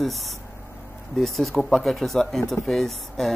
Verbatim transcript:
This is the Cisco Packet Tracer interface, and